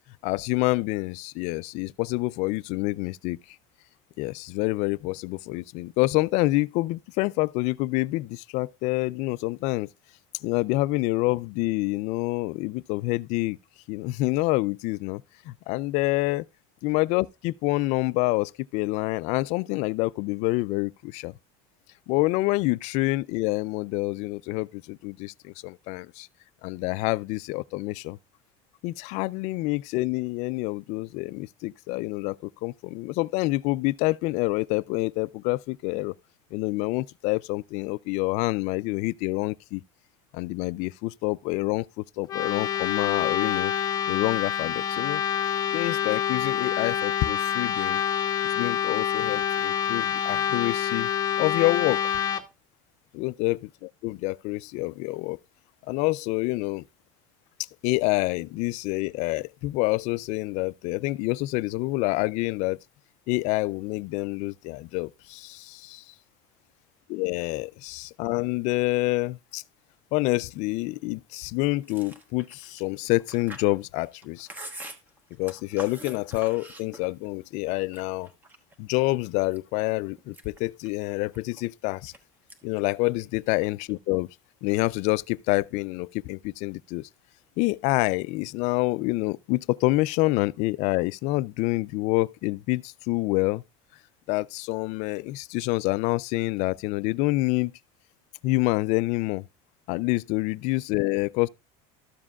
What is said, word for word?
As human beings, yes, it's possible for you to make mistake. Yes, it's very, very possible for you to make, because sometimes you could be different factors. You could be a bit distracted, you know, sometimes you know, be having a rough day, you know, a bit of headache, you know, you know how it is now. And uh, you might just skip one number or skip a line, and something like that could be very, very crucial. But you know, when you train A I models, you know, to help you to do these things sometimes, and they have this uh, automation, it hardly makes any any of those uh, mistakes that you know that could come from you. Sometimes it could be typing error, a, typo, a typographic error. You know, you might want to type something. Okay, your hand might you know, hit a wrong key, and it might be a full stop, or a wrong full stop, or a wrong comma, or you know, a wrong alphabet. You know, things like using A I for proofreading is going to also help to improve the accuracy of your work. It's going to help you to improve the accuracy of your work, and also you know A I, this uh, A I, people are also saying that uh, I think you also said it. Some people are arguing that A I will make them lose their jobs. Yes, and uh, honestly, it's going to put some certain jobs at risk, because if you are looking at how things are going with A I now, jobs that require re- repetitive uh, repetitive tasks, you know, like all these data entry jobs, you know, you have to just keep typing, you know, keep inputting details. A I is now, you know, with automation and A I, it's now doing the work a bit too well, that some uh, institutions are now saying that you know they don't need humans anymore, at least to reduce uh, cost.